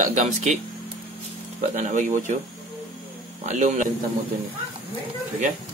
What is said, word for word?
Agam sikit sebab tak nak bagi bocor. Maklumlah tentang motor ni. Okey.